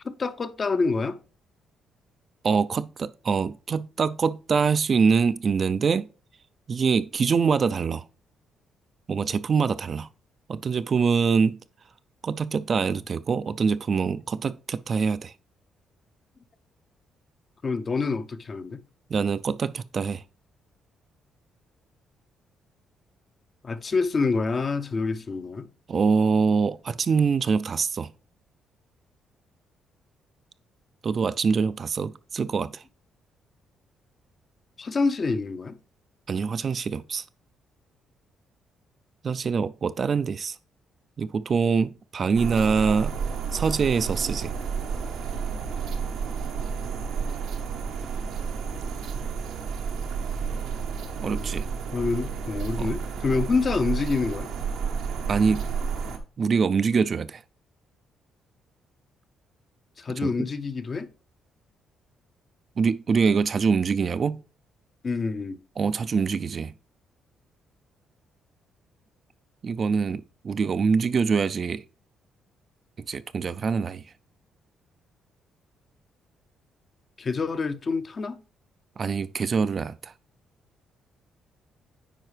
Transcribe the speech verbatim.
켰다 껐다 하는 거야? 어, 컸다, 어, 켰다 껐다 할 수 있는, 있는데, 이게 기종마다 달라. 뭔가 제품마다 달라. 어떤 제품은 껐다 켰다 안 해도 되고, 어떤 제품은 껐다 켰다 해야 돼. 그럼 너는 어떻게 하는데? 나는 껐다 켰다 해. 아침에 쓰는 거야? 저녁에 쓰는 거야? 어, 아침, 저녁 다 써. 너도 아침, 저녁 다 써, 쓸 것 같아. 화장실에 있는 거야? 아니, 화장실에 없어. 화장실에 없고, 다른 데 있어. 이 보통 방이나 서재에서 쓰지. 어렵지? 그러면 어, 어, 어렵네. 그러면 혼자 움직이는 거야? 아니, 우리가 움직여줘야 돼. 자주 좀, 움직이기도 해? 우리, 우리가 이거 자주 움직이냐고? 음, 어, 자주 움직이지. 이거는 우리가 움직여줘야지 이제 동작을 하는 아이야. 계절을 좀 타나? 아니, 계절을 안 타.